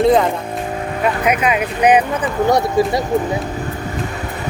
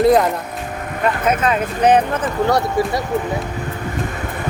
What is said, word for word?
เรือนะคล้ายๆกับแลนว่าถ้าคุณรอดจะขึ้นถ้าคุณนะ